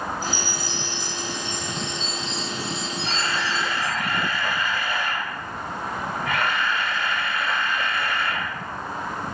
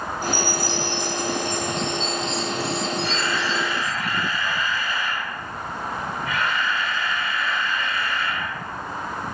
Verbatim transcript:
(no speech)